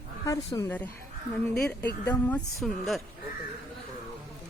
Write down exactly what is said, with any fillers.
फार सुंदर आहे मंदिर, एकदमच सुंदर.